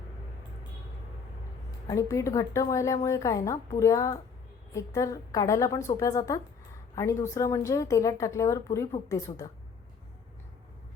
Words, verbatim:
आणि पीठ घट्ट मळल्यामुळे काय ना, पुऱ्या एकतर काढायला पण सोप्या जातात आणि दुसरं म्हणजे तेलात टाकल्यावर पुरी फुगते सुद्धा.